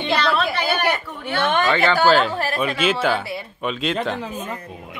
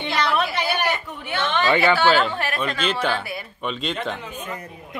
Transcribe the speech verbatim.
Oigan pues, Olguita, Olguita.